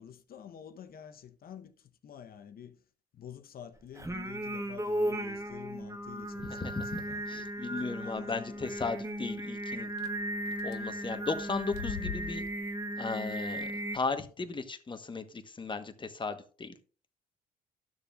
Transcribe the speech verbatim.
doğrusu ama o da gerçekten bir tutma yani bir bozuk saat bile günde iki defa dönmeyi gösterir mantığıyla çalışan. Bilmiyorum abi, bence tesadüf değil ilkinin olması. Yani doksan dokuz gibi bir eee, tarihte bile çıkması Matrix'in bence tesadüf değil.